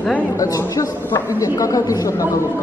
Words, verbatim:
Да, а сейчас какая-то еще одна коробка.